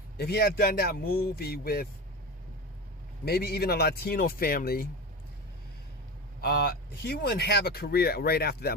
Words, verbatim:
if he had done that movie with maybe even a Latino family, uh, he wouldn't have a career right after that